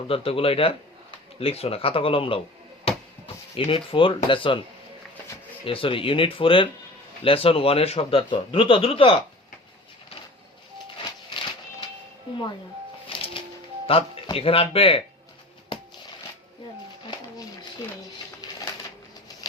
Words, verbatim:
শব্দার্থগুলো এটা লিখছো না, খাতা কলম নাও। ইউনিট ফোর লেসন এ সরি ইউনিট ফোর এর লেসন ওয়ান এর শব্দার্থ দ্রুত দ্রুত। এখানে আসবে